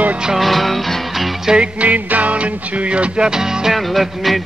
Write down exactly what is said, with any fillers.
Your charms, take me down into your depths and let me